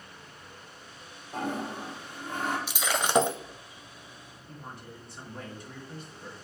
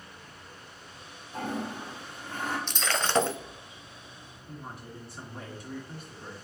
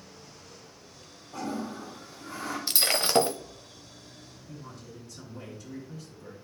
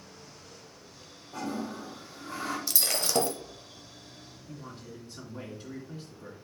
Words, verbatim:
wanted in some way to replace the bird.